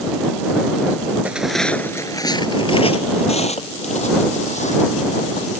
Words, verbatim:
(no speech)